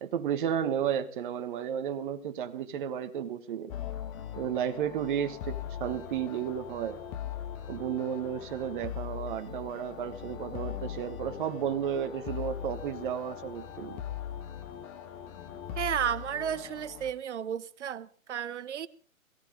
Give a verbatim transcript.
এত প্রেশার আর নেওয়া যাচ্ছে না, মানে মাঝে মাঝে মনে হচ্ছে চাকরি ছেড়ে বাড়িতে বসে যাই, লাইফে একটু রেস্ট, একটু শান্তি যেগুলো হয়, বন্ধু বান্ধবের সাথে দেখা হওয়া, আড্ডা মারা, কারোর সাথে কথাবার্তা শেয়ার করা, সব বন্ধ হয়ে গেছে, শুধুমাত্র অফিস যাওয়া আসা করতে গিয়ে। হ্যাঁ, আমারও আসলে সেমই অবস্থা। কারণ এই